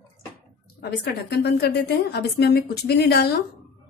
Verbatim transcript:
अब इसका ढक्कन बंद कर देते हैं। अब इसमें हमें कुछ भी नहीं डालना,